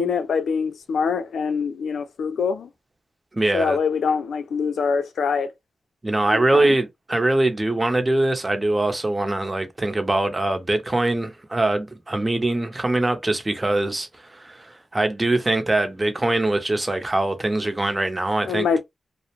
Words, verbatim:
it by being smart and, you know, frugal. Yeah. So that way we don't like lose our stride. You know, I really, I really do want to do this. I do also want to like think about uh, Bitcoin, uh, a meeting coming up, just because I do think that Bitcoin, with just like how things are going right now, I It think might